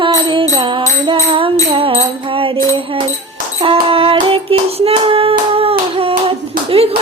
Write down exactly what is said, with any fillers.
Hare Ram Ram Ram Hare Hare Hare Krishna.